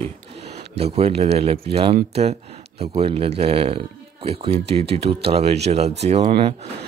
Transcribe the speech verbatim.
da quelle delle piante, da quelle de, e quindi di tutta la vegetazione